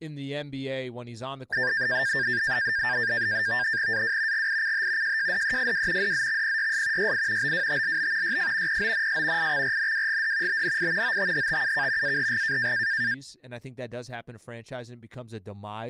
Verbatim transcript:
in the N B A when he's on the court, but also the type of power that he has off the court. That's kind of today's sports, isn't it? Like, you, yeah. you can't allow – if you're not one of the top five players, you shouldn't have the keys, and I think that does happen in franchise, and it becomes a demise.